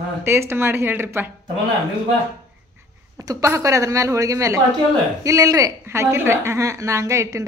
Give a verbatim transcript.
Taste ಮಾಡಿ ಹೇಳ್ರಿಪ್ಪ. ತುಪ್ಪ ಹಾಕೋರಿ ಅದ್ರ ಮೇಲೆ ಹೋಳಿಗೆ ಮೇಲೆ? ಇಲ್ಲ ಇಲ್ರಿ ಹಾಕಿಲ್ರಿ. ಹಾ ನಾ ಹಂಗ ಇಟ್ಟಿನ್ರಿ.